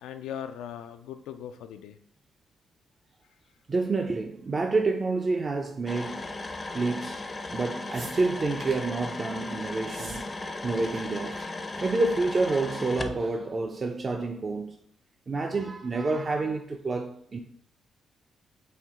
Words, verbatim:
and you're uh, good to go for the day. Definitely, battery technology has made leaps, but I still think we are not done innovation, innovating there. Maybe the future holds solar powered or self charging phones. Imagine never having it to plug in.